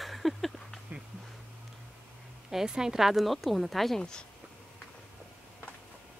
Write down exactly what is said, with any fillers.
Essa é a entrada noturna, tá, gente?